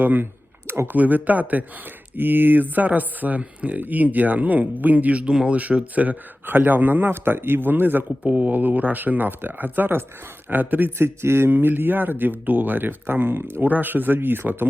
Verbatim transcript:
оклеветати. І зараз Індія, ну в Індії ж думали, що це халявна нафта, і вони закуповували у Раші нафти. А зараз тридцять мільярдів доларів там у Раші завісло.